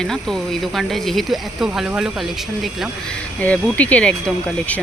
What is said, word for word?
না। তো এই দোকানটায় যেহেতু এত ভালো ভালো কালেকশন দেখলাম, বুটিকের একদম কালেকশন,